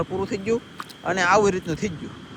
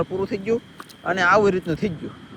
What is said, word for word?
પૂરું થઈ ગયું અને આવી રીતનું થઈ ગયું.